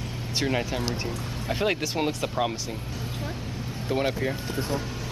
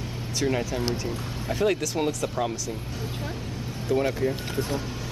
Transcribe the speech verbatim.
It's your nighttime routine. I feel like this one looks the promising. Which one? The one up here. This one.